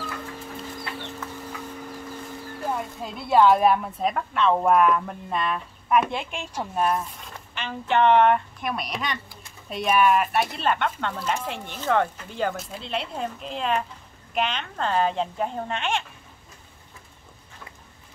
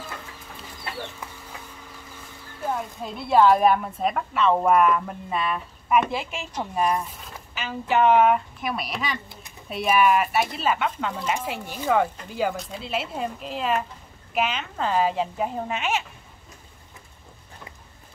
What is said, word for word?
Rồi thì bây giờ là mình sẽ bắt đầu à, mình à, pha chế cái phần à, ăn cho heo mẹ ha. Thì à, đây chính là bắp mà mình đã xay nhuyễn rồi. Thì bây giờ mình sẽ đi lấy thêm cái à, cám mà dành cho heo nái á.